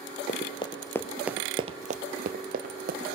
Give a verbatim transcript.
(no speech)